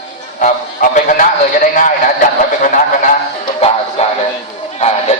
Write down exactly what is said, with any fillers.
ครับเอาเป็นคณะเลยจะได้ง่ายนะจัดไว้เป็นคณะคณะตรงกลางตรงกลางเลยอ่าจะ